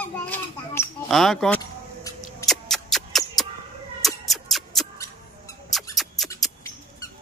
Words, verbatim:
हाँ कौन